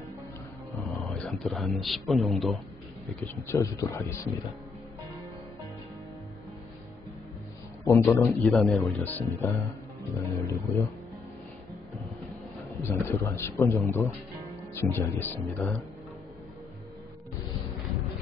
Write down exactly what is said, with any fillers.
어, 이 상태로 한 십 분 정도 이렇게 좀 쪄주도록 하겠습니다. 온도는 이 단에 올렸습니다. 이 단에 올리고요. 이 상태로 한 십 분 정도 증지하겠습니다.